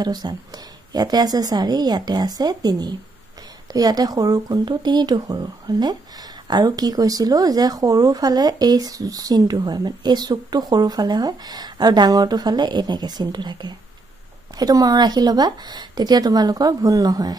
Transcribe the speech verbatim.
আৰু চাম ইয়াতে আছে চাৰি ইয়াতে আছে তিনি তো ইয়াতে সৰু কোনটো তিনিটো সৰু হলে আৰু কি কৈছিলো যে সৰু ফালে এই চিনটো হয় মানে এই চুকটো সৰু ফালে হয় আৰু ডাঙৰটো ফালে এনেকে চিনটো থাকে হেতু মন ৰাখি লবা তেতিয়া তোমালোকৰ ভুল নহয়